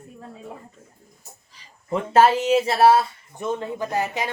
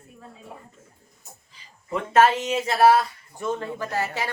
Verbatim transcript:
वो तारी ये जरा जो नहीं बताया क्या